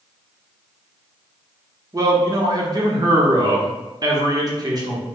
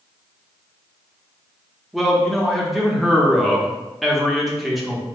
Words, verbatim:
Well, you know, I have given her um, every educational